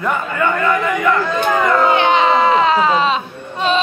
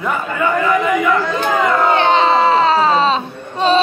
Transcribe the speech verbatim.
Ja, ja, ja, ja, ja.